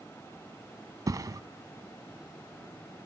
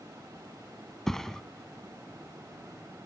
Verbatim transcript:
(no speech)